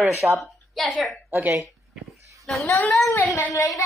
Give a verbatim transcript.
shop? Yeah, sure. Okay.